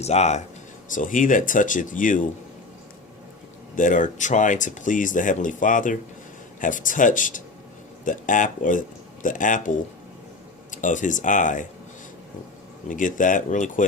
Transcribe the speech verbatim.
his eye. So he that toucheth you, that are trying to please the Heavenly Father, have touched the app or the apple of his eye. Let me get that really quick.